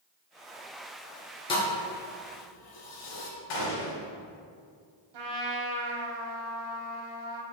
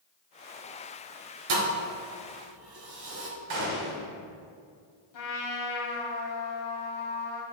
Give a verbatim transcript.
(no speech)